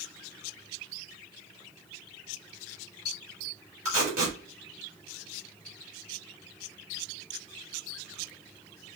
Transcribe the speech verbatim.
(no speech)